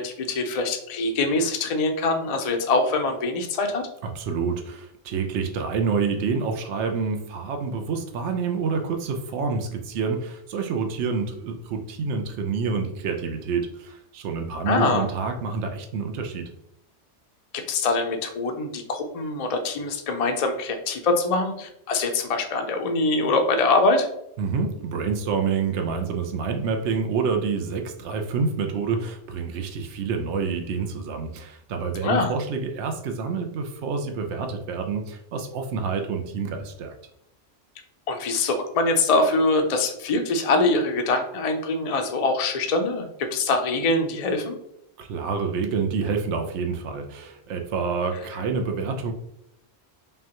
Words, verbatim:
Kreativität vielleicht regelmäßig trainieren kann? Also jetzt auch, wenn man wenig Zeit hat? Absolut. Täglich drei neue Ideen aufschreiben, Farben bewusst wahrnehmen oder kurze Formen skizzieren. Solche Routinen, Routinen trainieren die Kreativität. Schon ein paar Minuten am Ah, Tag machen da echt einen Unterschied. gibt es da denn Methoden, die Gruppen oder Teams gemeinsam kreativer zu machen? Also jetzt zum Beispiel an der Uni oder bei der Arbeit? Mhm. Brainstorming, gemeinsames Mindmapping oder die sechs drei fünf Methode bringen richtig viele neue Ideen zusammen. Dabei werden Ah, Vorschläge erst gesammelt, bevor sie bewertet werden, was Offenheit und Teamgeist stärkt. und wie sorgt man jetzt dafür, dass wirklich alle ihre Gedanken einbringen, also auch Schüchterne? Gibt es da Regeln, die helfen? Klare Regeln, die helfen da auf jeden Fall. Etwa keine Bewertung